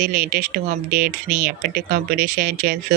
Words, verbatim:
latest అప్డేట్స్ని ఎప్పటికప్పుడు share చేస్తూ